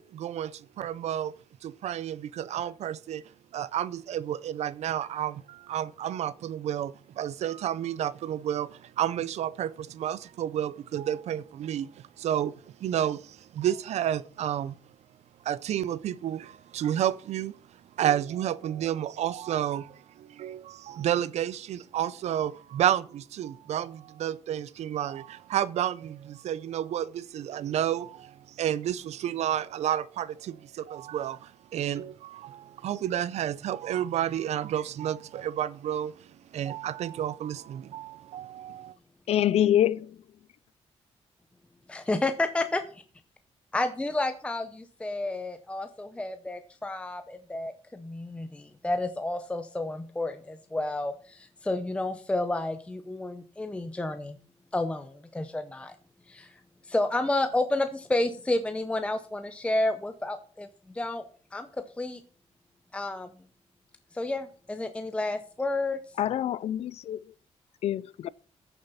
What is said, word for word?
going to prayer mode, to praying, because I'm a person, uh, I'm disabled, and like now I'm I'm I'm not feeling well. But at the same time, me not feeling well, I'll make sure I pray for somebody else to feel well because they're praying for me. So you know, this has um, a team of people to help you as you helping them. Also, delegation, also boundaries too. Boundaries, another thing, streamlining. Have boundaries to say, you know what, this is a no, and this will streamline a lot of productivity stuff as well. And hopefully that has helped everybody, and I drove some nuggets for everybody in the room. And I thank you all for listening to me. And did. I do like how you said also have that tribe and that community. That is also so important as well. So you don't feel like you on any journey alone, because you're not. So I'm going to open up the space to see if anyone else want to share. Without, if you don't, I'm complete. Um, so yeah, is there any last words? I don't, let me see if